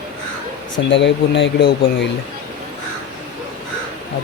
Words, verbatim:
संध्याकाळी पुन्हा इकडे ओपन होईल.